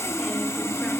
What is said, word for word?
and